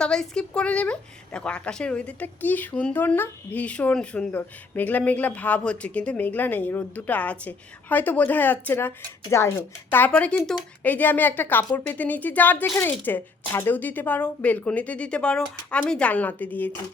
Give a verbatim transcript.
তারা স্কিপ করে নেবে। দেখো আকাশের ওয়েদারটা কি সুন্দর না, ভীষণ সুন্দর। মেঘলা মেঘলা ভাব হচ্ছে, কিন্তু মেঘলা নেই, রোদ্দুটা আছে, হয়তো বোঝা যাচ্ছে না। যাই হোক, তারপরে কিন্তু এই যে আমি একটা কাপড় পেতে নিয়েছি, যার যেখানে ইচ্ছে ছাদেও দিতে পারো, বেলকনিতে দিতে পারো, আমি জানলাতে দিয়েছি।